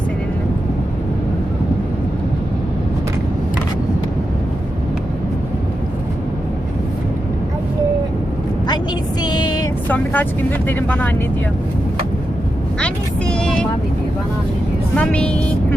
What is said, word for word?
seninle. Annesi. Son birkaç gündür Derin bana anne diyor. Annesi. Mami diyor, bana anne diyor. Mami.